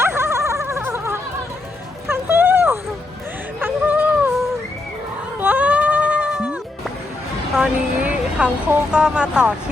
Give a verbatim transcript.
ทั้งคู่ทั้งคู่ว้าวตอนนี้ทั้งคู่ก็มาต่อคิว